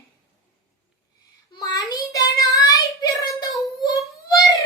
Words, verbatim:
மனிதனாய் பிறந்த ஒவ்வொரு